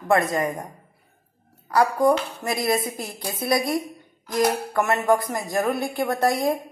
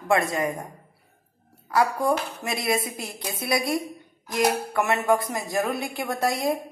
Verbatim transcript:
बढ़ जाएगा। आपको मेरी रेसिपी कैसी लगी ये कमेंट बॉक्स में ज़रूर लिख के बताइए।